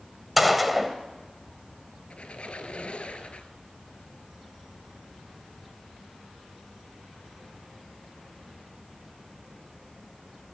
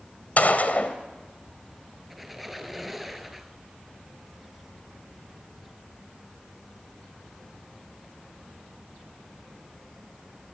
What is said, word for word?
(no speech)